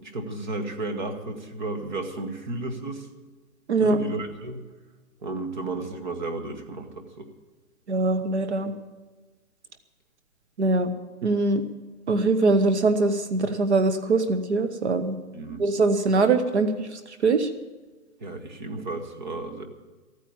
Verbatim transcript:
Ich glaube, das ist halt schwer nachvollziehbar, was für ein Gefühl es ist für Ja, die Leute. Und wenn man das nicht mal selber durchgemacht hat, so. ja, leider. Naja, mm, auf jeden Fall ein interessantes, interessanter Diskurs mit dir. Es war ein Mhm. interessantes Szenario. Ich bedanke mich fürs Gespräch. Ja, ich ebenfalls war sehr